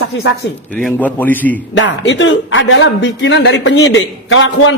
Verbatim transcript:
saksi-saksi. Jadi yang buat polisi. Nah, itu adalah bikinan dari penyidik. Kelakuan